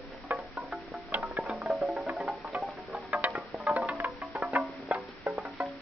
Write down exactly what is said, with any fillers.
(no speech)